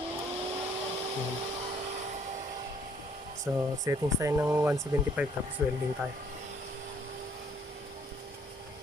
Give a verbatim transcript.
Yan. So settings tayo ng one seventy-five tapos welding tayo.